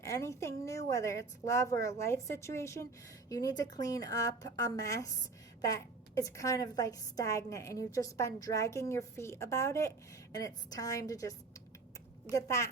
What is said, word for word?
anything new, whether it's love or a life situation. You need to clean up a mess that is kind of like stagnant and you've just been dragging your feet about it, and it's time to just get that